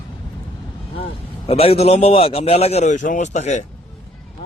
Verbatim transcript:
ভাই কিন্তু লম্বা বাঘ, আমরা এলাকার ওই সমস্ত থাকে।